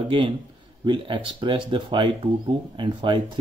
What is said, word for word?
Again, we'll express the phi two two and phi three